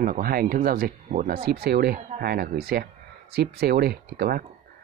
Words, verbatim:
Mà có hai hình thức giao dịch, một là ship xê ô đê, hai là gửi xe. Ship xê ô đê thì các bác